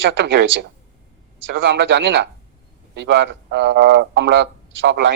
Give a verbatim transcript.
একটা ভেবেছিলাম, সেটা তো আমরা জানি না। এবার আমরা সব লাইন